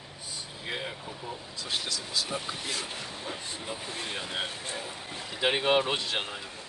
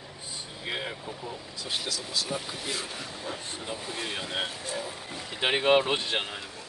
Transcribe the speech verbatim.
すげえここ、そしてそこスナックビル、スナックビルやね。左側路地じゃないの。